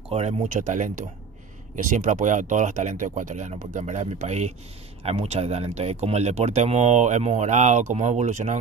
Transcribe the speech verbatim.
Ecuador hay mucho talento. Yo siempre he apoyado todos los talentos ecuatorianos, porque en verdad en mi país hay mucho talento. Y como el deporte hemos, hemos mejorado, como hemos evolucionado